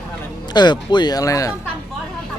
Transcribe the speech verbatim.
เออปุ้ยอะไรน่ะ